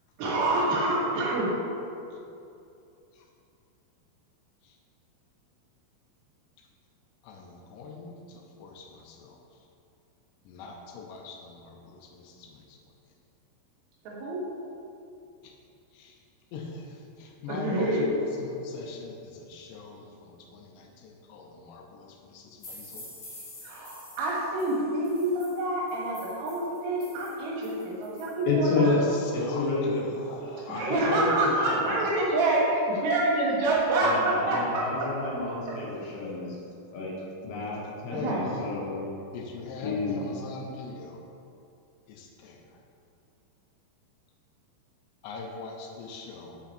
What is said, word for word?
I'm going to force myself not to watch the marvelous Missus Maisel The who? again. My emotional obsession is a show from twenty nineteen called The Marvelous Missus Maisel. I've seen snippets of that, and as a Cozy bitch, I'm interested. So tell me more It's about a it. it's So really good. I enjoyed it before. Look at Jerry. Jerry just jumped up. Yeah, one of one of my mom's favorite shows. Like that ten minute Okay. show, If you have she Amazon Video, it's there. I've watched this show